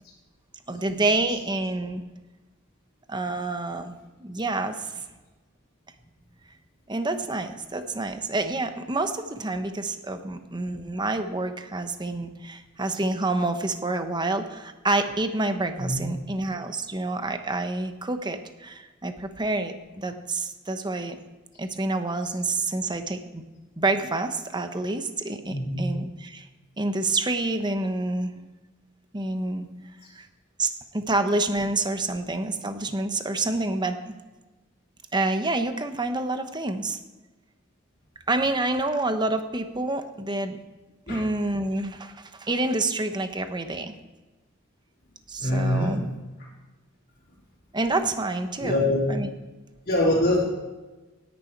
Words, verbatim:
of the day. And uh, yes, and that's nice, that's nice. Uh, yeah, most of the time, because of m- my work has been has been home office for a while, I eat my breakfast in in house. You know, i i cook it, I prepare it. That's that's why it's been a while since since I take breakfast, at least in in, in the street, in in establishments or something establishments or something. But uh, yeah, you can find a lot of things. I mean, I know a lot of people that mm, eat in the street like every day. So, Mm-hmm. and that's fine too. I Yeah, mean, yeah. Well, that